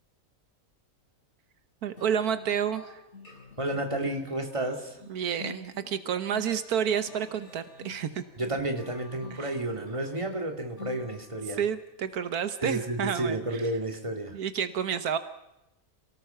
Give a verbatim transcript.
Hola Mateo, Hola Natalie, ¿cómo estás? bien, aquí con más historias para contarte. Yo también, yo también tengo por ahí una. No es mía, pero tengo por ahí una historia. ¿Sí? ¿Te Sí, acordaste? sí, sí, Ah, sí, me bueno. acordé de una historia. ¿Y quién comienza?